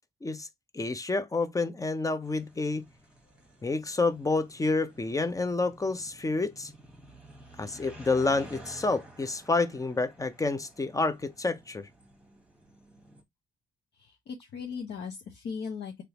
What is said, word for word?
Is Asia often end up with a mix of both European and local spirits, as if the land itself is fighting back against the architecture? It really does feel like a